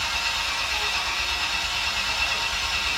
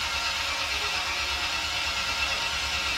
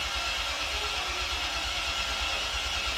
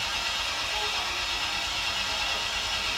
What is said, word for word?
(no speech)